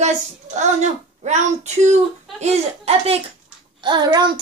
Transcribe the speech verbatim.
Guys, oh no, round two is epic. Uh, round